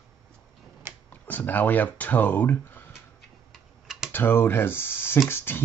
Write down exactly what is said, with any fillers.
So now we have Toad. Toad has sixteen